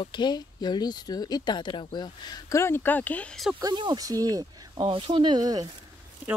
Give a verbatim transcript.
이렇게 열릴 수 있다 하더라고요. 그러니까 계속 끊임없이 어, 손을